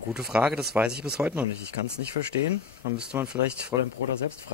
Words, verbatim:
Gute Frage, das weiß ich bis heute noch nicht. Ich kann es nicht verstehen. Dann müsste man vielleicht Fräulein Brodder selbst fragen.